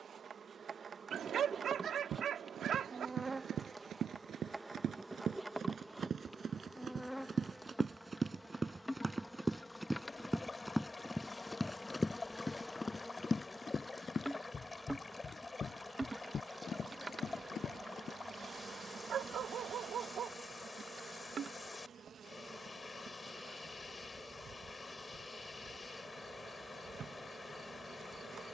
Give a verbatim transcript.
(no speech)